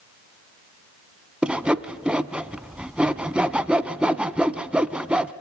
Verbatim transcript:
(no speech)